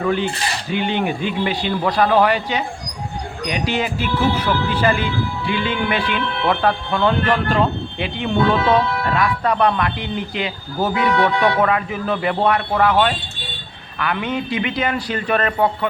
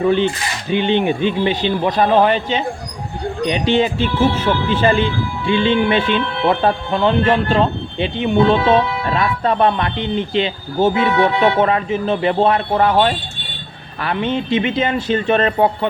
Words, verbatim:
Hydraulic drilling rig machine বসানো হয়েছে। এটি একটি খুব শক্তিশালী ড্রিলিং মেশিন অর্থাৎ খনন যন্ত্র। এটি মূলত রাস্তা বা মাটির নিচে গভীর গর্ত করার জন্য ব্যবহার করা হয়। আমি টিভি টেন শিলচরের পক্ষ